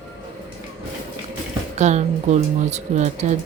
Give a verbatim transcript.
কারণ গোলমরিচ গুঁড়াটা